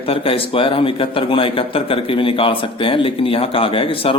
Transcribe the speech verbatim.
इकहत्तर का स्क्वायर हम इकहत्तर गुणा इकहत्तर करके भी निकाल सकते हैं, लेकिन यहाँ कहा गया है कि सर्व